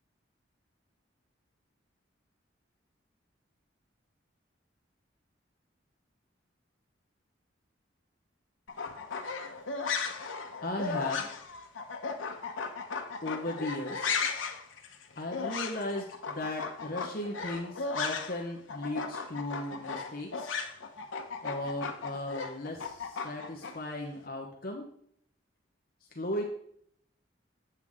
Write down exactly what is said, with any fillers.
I have, over the years, I realized that rushing things often leads to mistakes or a less satisfying outcome. Slow it